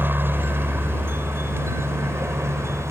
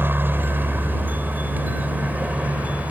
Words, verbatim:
(no speech)